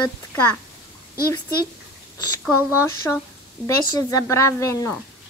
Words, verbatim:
Така. И всичко лошо беше забравено.